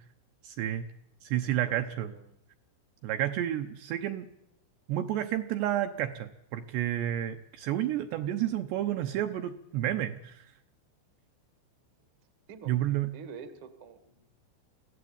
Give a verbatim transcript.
Sí, sí, sí, la cacho. La cacho y sé que muy poca gente la cacha, porque según yo también se hizo un poco conocida por meme. Sí, Yo por pues, lo... sí, de hecho, como.